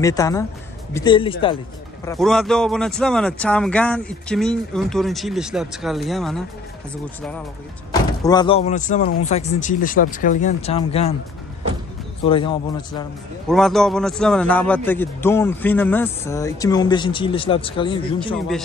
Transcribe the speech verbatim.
Metani bitta elliktalik. Hurmatli obunachilar, mana Chamgan ikki ming o'n to'rtinchi yilda ishlab chiqarilgan, mana qiziquvchilar aloqaga chiqing. Hurmatli obunachilar, mana o'n sakkizinchi yilda ishlab chiqarilgan Chamgan so'ragan obunachilarimizga. Hurmatli obunachilar, mana navbatdagi Don Finimiz ikki ming o'n beshinchi yilda ishlab chiqarilgan yumshoq